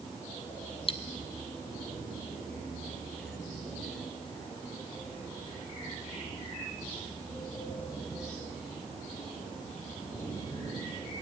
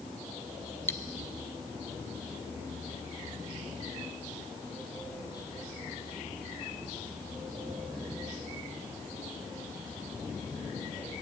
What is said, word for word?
(no speech)